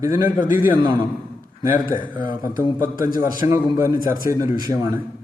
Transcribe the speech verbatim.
ഇതിനൊരു പ്രതീതി എന്നാണ് നേരത്തെ പത്ത് മുപ്പത്തഞ്ച് വർഷങ്ങൾക്ക് മുമ്പ് തന്നെ ചർച്ച ചെയ്യുന്നൊരു വിഷയമാണ്